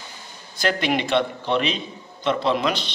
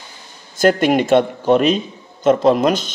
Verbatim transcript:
Setting di kategori performance